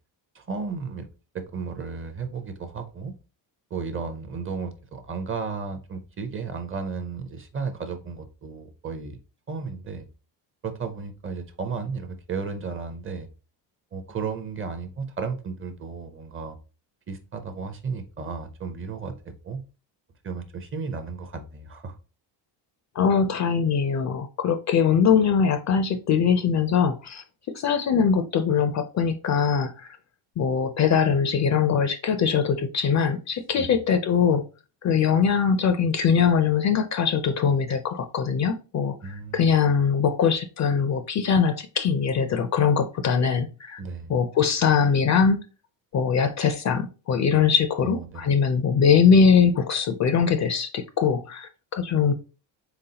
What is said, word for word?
처음 재택근무를 해 보기도 하고 또 이런 운동을 계속 안 가 좀 길게 안 가는 이제 시간을 가져 본 것도 거의 처음인데 그렇다 보니까 이제 저만 이렇게 게으른 줄 알았는데 어 그런 게 아니고 다른 분들도 뭔가 비슷하다고 하시니까 좀 위로가 되고 어떻게 보면 좀 힘이 나는 것 같네요. 어 다행이에요. 그렇게 운동량을 약간씩 늘리시면서 식사하시는 것도 물론 바쁘니까 뭐 배달 음식 이런 걸 시켜 드셔도 좋지만 네. 시키실 때도 그 영양적인 균형을 좀 생각하셔도 도움이 될 것 같거든요. 뭐 음. 그냥 먹고 싶은 뭐 피자나 치킨 예를 들어 그런 것보다는 네. 뭐 보쌈이랑 뭐 야채쌈 뭐 이런 식으로 어 네. 아니면 뭐 메밀국수 뭐 이런 게 될 수도 있고 그러니까 좀